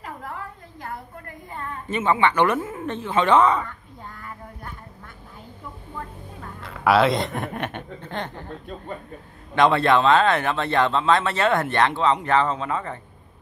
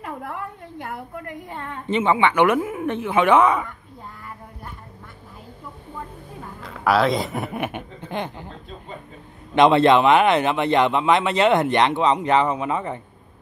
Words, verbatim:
Đầu đó giờ có đi uh... nhưng mà ông mặc đồ lính đi hồi đó. Dạ rồi là mặc này chút quánh cái bà. Ờ vậy. Đâu mà giờ mà đâu mà giờ mà mới mới nhớ hình dạng của ổng sao không mà nói coi.